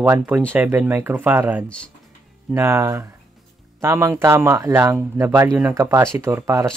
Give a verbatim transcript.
one point seven microfarads na tamang-tama lang na value ng capacitor para